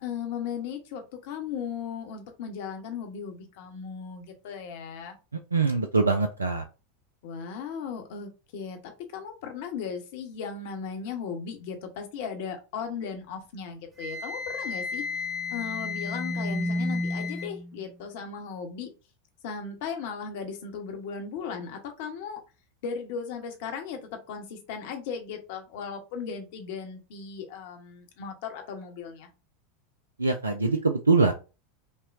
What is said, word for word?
Eee, me-manage waktu kamu untuk menjalankan hobi-hobi kamu gitu ya? Mhm, betul banget, Kak. Wow, oke. Tapi kamu pernah gak sih yang namanya hobi gitu, pasti ada on dan off-nya gitu ya. Kamu pernah nggak sih, eee, bilang kayak misalnya, "Nanti aja deh," gitu sama hobi, sampai malah nggak disentuh berbulan-bulan? Atau kamu dari dulu sampai sekarang ya tetap konsisten aja gitu, walaupun ganti-ganti, mmm, motor atau mobilnya? Iya, Kak, jadi kebetulan